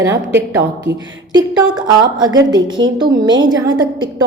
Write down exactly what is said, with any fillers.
आप टिकटॉक की टिकटॉक आप अगर देखें तो मैं जहाँ तक टिकटॉक